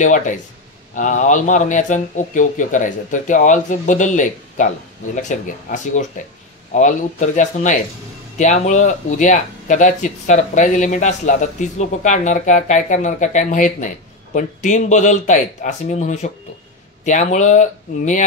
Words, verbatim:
ते वाटायचं ऑल मारून याचं ओके ओके करायचं, तर ते ऑलचं बदललंय काल, म्हणजे लक्षात घ्या अशी गोष्ट आहे. ऑल उत्तर जास्त नाहीत, त्यामुळं उद्या कदाचित सरप्राईज एलिमेंट असला तर तीच लोक काढणार का काय करणार का काय माहीत नाही, पण टीम बदलतायत असं मी म्हणू शकतो. त्यामुळं मी